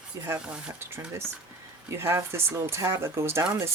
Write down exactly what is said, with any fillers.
If you have, well, I have to trim this. You have this little tab that goes down this